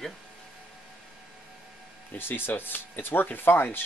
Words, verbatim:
You see, so it's it's working fine.